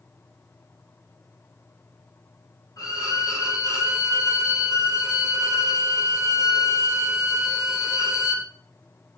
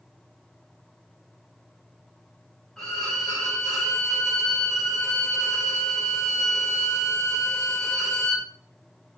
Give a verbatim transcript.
(no speech)